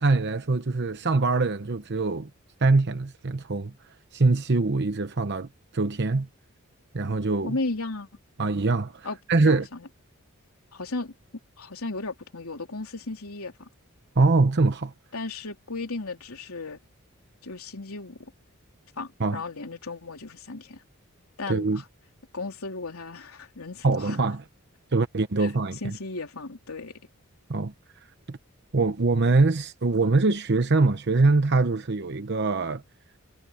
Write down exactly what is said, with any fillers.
按理来说，就是上班儿的人就只有三天的时间，从星期五一直放到周天，然后我就们也一样啊。啊一样。啊，但是让我想想，好像好像有点儿不同，有的公司星期一也放，哦这么好但是规定的只是就是星期五放，然啊，后连着周末就是三天。但对公司如果他人词多，好的话就会给你多放一星天。期一也放。对。哦，我我们是我们是学生嘛，学生他就是有一个